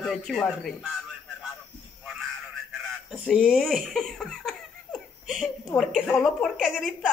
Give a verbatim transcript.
de Chuarri. Sí, porque solo porque grita.